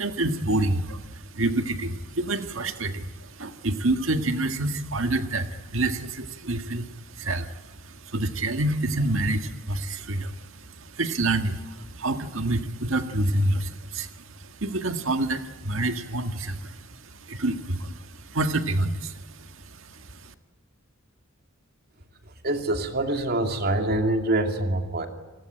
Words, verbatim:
It feels boring, repetitive, even frustrating. If future generations forget that, relationships will feel shallow. So the challenge isn't marriage versus freedom. It's learning how to commit without losing yourselves. If we can solve that, marriage won't disappear. It will evolve. What's your take on this? Yes, that's what is was right. I need to add some more point.